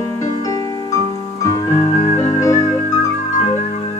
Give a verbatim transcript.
(no speech)